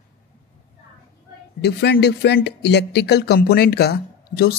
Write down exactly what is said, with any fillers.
different different electrical component का जो